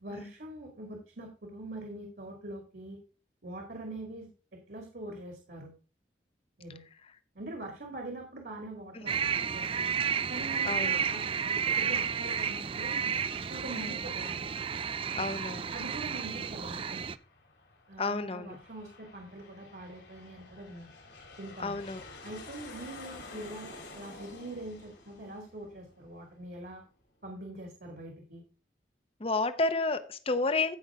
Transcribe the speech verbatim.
వర్షం వచ్చినప్పుడు మరి మీ తోటలోకి వాటర్ అనేవి ఎట్లా స్టోర్ చేస్తారు మీరు? అంటే వర్షం పడినప్పుడు బానే వాటర్ వస్తుంది కదా! కానీ మరి అవును. ఎక్కడికి వెళ్ళాలన్నప్పుడు ఎక్కువగా నిండిపోతాయి. అవునవును. అది కూడా నేను వింటాను కొన్ని. ఆహ్, కొంచెం అవునవును. వర్షం వస్తే పంటలు కూడా పాడైపోయినాయి అని కూడా విన్ వింటాను. అవునవును. అయితే మీరు ఎలా ఆహ్, హెవీ రెయిన్స్ వచ్చినప్పుడు ఎలా స్టోర్ చేస్తారు వాటర్‌ని? ఎలా పంపించేస్తారు బయటికి? వాటర్ స్టోర్ ఏం